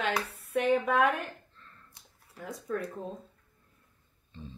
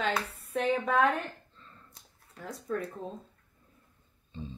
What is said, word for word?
guys say about it? That's pretty cool.